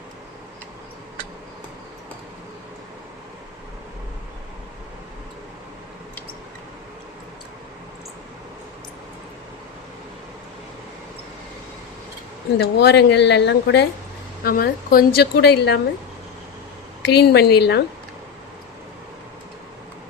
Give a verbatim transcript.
இந்த ஓரங்கள்லாம் கூட ஆமாம் கொஞ்சம் கூட இல்லாமல் க்ளீன் பண்ணிடலாம்.